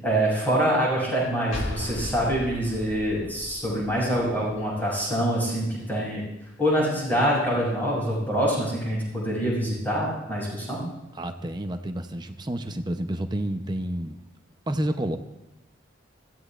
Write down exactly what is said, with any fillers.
É, fora a Águas Termais, você sabe me dizer sobre mais al- alguma atração assim que tem, ou na cidade de Caldas Novas, ou próximo, assim, que a gente poderia visitar na excursão? Ah, tem, lá tem bastante opção. Tipo assim, por exemplo, o pessoal tem, tem passeio ecológico.